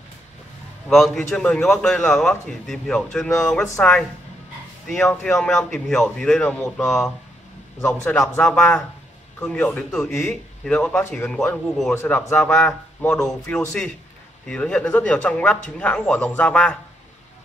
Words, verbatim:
Vâng, thì trên màn hình các bác đây là các bác chỉ tìm hiểu trên uh, website. Theo theo em tìm hiểu thì đây là một uh, dòng xe đạp Java, thương hiệu đến từ Ý. Thì đây các bác chỉ cần gõ trên Google là xe đạp Java model Filosi thì nó hiện lên rất nhiều trang web chính hãng của dòng Java.